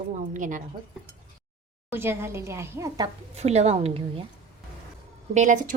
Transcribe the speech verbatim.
वाहून घेणार आहोत. पूजा झालेली आहे. आता फुलं वाहून घेऊया. बेलाचं